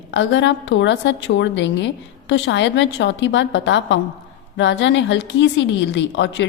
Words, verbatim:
अगर आप थोड़ा सा छोड़ देंगे तो शायद मैं चौथी बार बता पाऊँ। राजा ने हल्की सी ढील दी और